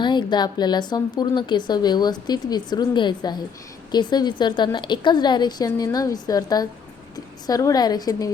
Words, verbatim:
एकदा आपल्याला संपूर्ण केस व्यवस्थित विचरून घ्यायचं आहे. केस विचरताना एकाच डायरेक्शनने न विचरता सर्व डायरेक्शनने